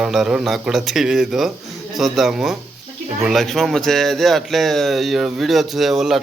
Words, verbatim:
ఉన్నారు, నాకు కూడా తెలియదు. చూద్దాము. ఇప్పుడు లక్ష్మమ్మ చేసేది అట్లే వీడియో చూసే వాళ్ళు